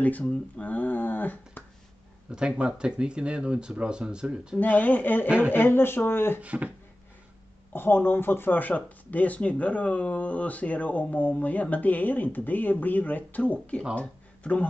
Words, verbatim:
Liksom, ah. Jag tänker mig att tekniken är nog inte så bra som den ser ut. Nej, eller, eller så har någon fått för sig att det är snyggare att se det om och om igen. Men det är inte, det blir rätt tråkigt. Ja. För de